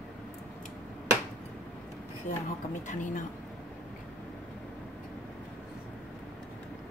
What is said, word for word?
เครื่องเขาก็มีเท่านี้เนาะ